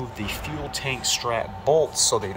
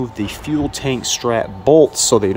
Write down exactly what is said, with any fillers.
The fuel tank strap bolts so they